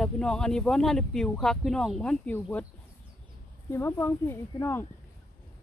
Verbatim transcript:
พี่น้องอันนี้บ้านท่านปิวคักพี่น้องบ้านปิวเบิดพี่มาฟังพี่อีกพี่น้อง